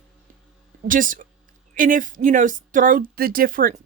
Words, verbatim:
just, and if, you know, throw the different